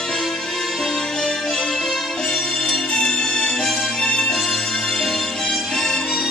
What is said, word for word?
(no speech)